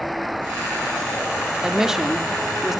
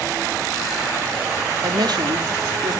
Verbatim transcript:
Admissions